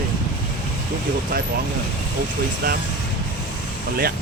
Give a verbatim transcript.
Chúng chỉ một tài toán câu Islam còn lẽ